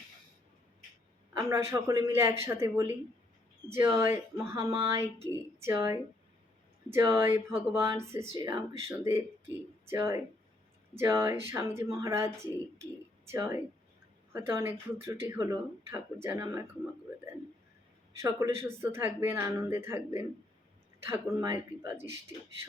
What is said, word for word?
আমরা সকলে মিলে একসাথে বলি, জয় মহামায় কি জয়, জয় ভগবান শ্রী শ্রী রামকৃষ্ণদেব কি জয়, জয় স্বামীজি মহারাজ জি কি জয়। হয়তো অনেক ভুল ত্রুটি হলো, ঠাকুর যেন আমায় ক্ষমা করে দেন। সকলে সুস্থ থাকবেন, আনন্দে থাকবেন, ঠাকুর মায়ের কৃপা দৃষ্টি।